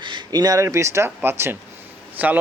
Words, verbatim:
ইনারের পিসটা পাচ্ছেন।